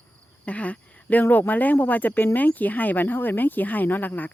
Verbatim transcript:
นะคะเรื่องโรคแมลงบ่ว่าจะเป็นแมงขี้ไห่บ้านเฮาเอิ้นแมงขี้ไห่เนาะหลัก